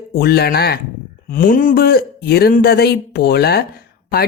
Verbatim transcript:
உள்ளன. முன்பு இருந்ததைப் போல